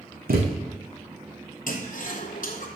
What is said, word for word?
(no speech)